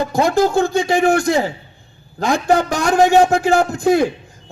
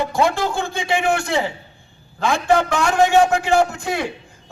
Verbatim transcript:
ખોટું કૃત્ય કર્યું છે. રાતના બાર વાગ્યા પકડ્યા પછી